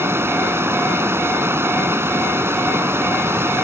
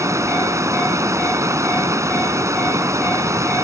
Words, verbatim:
(no speech)